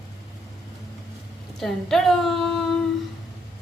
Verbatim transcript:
Dun, dun, dun.